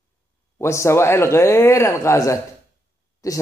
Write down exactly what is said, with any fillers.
والسوائل غير الغازات.